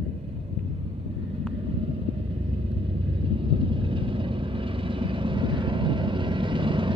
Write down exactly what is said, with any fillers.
(no speech)